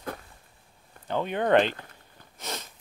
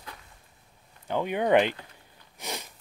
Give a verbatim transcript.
Oh, you're all right.